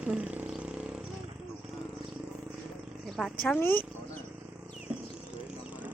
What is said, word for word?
ในบาทเช้านี้